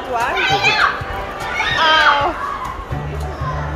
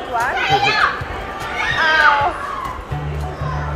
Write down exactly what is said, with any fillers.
What?